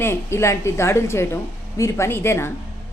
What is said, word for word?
ఇలాంటి దాడులు చేయడం వీరి పని ఇదేనా?